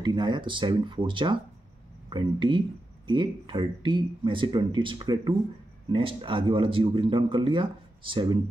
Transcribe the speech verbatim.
thirteen आया तो seven four जा ट्वेंटी एट, थर्टी में से ट्वेंटी एट टू, नेक्स्ट आगे वाला जीरो ब्रिंग डाउन कर लिया, सेवन